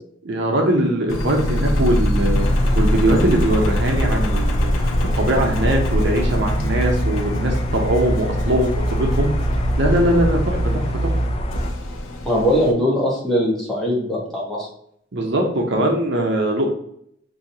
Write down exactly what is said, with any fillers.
يا راجل ال الvibe هناك وال والفيديوهات اللي بيوريهاني عن الطبيعة هناك والعيشة مع الناس والناس طبعهم وأصلهم وثقافتهم لا، لا، لا، لا، لا تحفة، تحفة، تحفة. ما بقول لك دول أصل الصعيد بقى بتاع مصر. بالضبط، وكمان لقطة